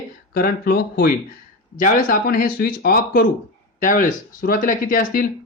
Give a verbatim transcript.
Current flow होईल. ज्यावेळेस आपण हे स्विच ऑफ करू त्यावेळेस सुरुवातीला किती असतील